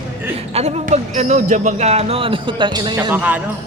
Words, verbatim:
Ano ba pag ano, Jamag ano, ano, tangina yan? Jamag ano?